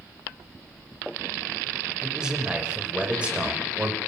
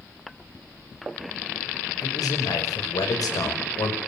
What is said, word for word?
It was a knife of whetted stone, or